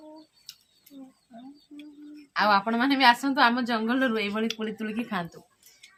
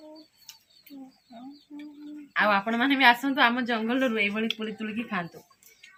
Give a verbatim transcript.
आ आपण माने भी आसंतु आम जंगल रु एबोली पुली तुलिकी खांतु